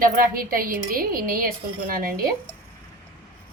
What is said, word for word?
డబరా heat అయ్యింది, ఈ నెయ్యి వేసుకుంటున్నానండి.